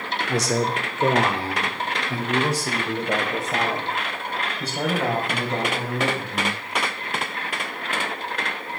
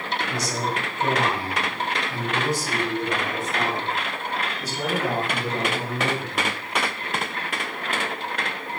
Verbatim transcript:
I said, "Go on, man, and we will see who the dog will follow." He started off, and the dog went over him.